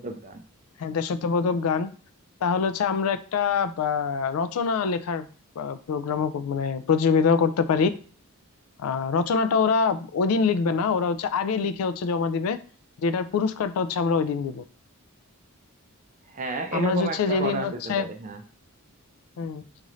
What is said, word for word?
দেশাত্মবোধক গান। হ্যাঁ, দেশাত্মবোধক গান। তাহলে হচ্ছে আমরা একটা আহ, রচনা লেখার প্রোগ্রামও মানে প্রতিযোগিতাও করতে পারি। আহ, রচনাটা ওরা ওই দিন লিখবে না, ওরা হচ্ছে আগে লিখে হচ্ছে জমা দিবে, যেটার পুরস্কারটা হচ্ছে আমরা ওই দিন দিব। হ্যাঁ, আমরা এরকম হচ্ছে একটা যেদিন করা যেতে হচ্ছে পারে। হ্যাঁ। হুম